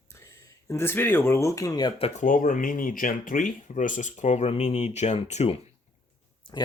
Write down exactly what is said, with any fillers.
In this video, we're looking at the Clover Mini Gen three versus Clover Mini Gen two.